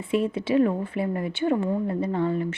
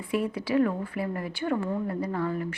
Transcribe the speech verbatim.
சேர்த்துட்டு லோ ஃப்ளேமில் வச்சு ஒரு மூணுலேருந்து நாலு நிமிஷம்